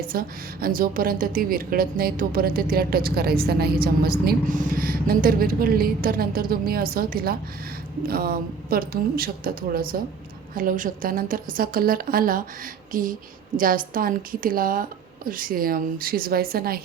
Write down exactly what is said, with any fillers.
आणि जोपर्यंत ती विरघळत नाही तोपर्यंत तिला टच करायचं नाही चम्मचनी. नंतर विरघळली तर नंतर तुम्ही असं तिला परतून शकता, थोडंसं हलवू शकता. नंतर असा कलर आला की जास्त आणखी तिला शि शिजवायचं नाही.